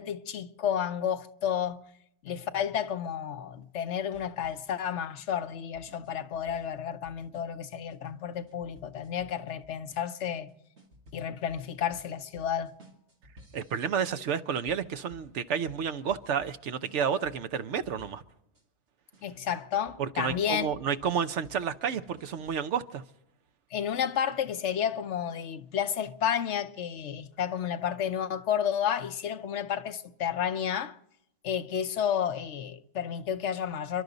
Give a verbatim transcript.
bastante chico, angosto, le falta como tener una calzada mayor, diría yo, para poder albergar también todo lo que sería el transporte público. Tendría que repensarse y replanificarse la ciudad. El problema de esas ciudades coloniales que son de calles muy angostas es que no te queda otra que meter metro nomás. Exacto. Porque también, no hay cómo, no hay cómo ensanchar las calles porque son muy angostas. En una parte que sería como de Plaza España, que está como en la parte de Nueva Córdoba, hicieron como una parte subterránea, eh, que eso eh, permitió que haya mayor